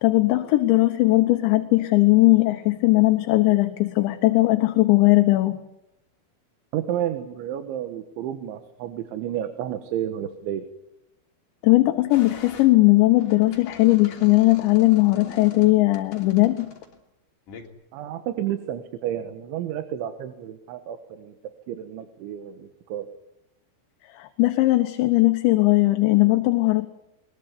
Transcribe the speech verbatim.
طب الضغط الدراسي برضه ساعات بيخلّيني أحس إن أنا مش قادرة أركّز، فباحتاج أوقات أخرج وأغيّر جو. أنا كمان الرياضة والخروج مع الصحاب بيخلّيني أرتاح نفسيًا وجسديًا. طب أنت أصلًا بتحس إن النظام الدراسي الحالي بيخلّينا نتعلم مهارات حياتية بجد؟ أعتقد لسه مش كفاية، يعني النظام بيركّز على حفظ الامتحانات أكتر من التفكير النقدي والابتكار. ده فعلًا الشيء اللي نفسي يتغيّر، لإن برضه مهارات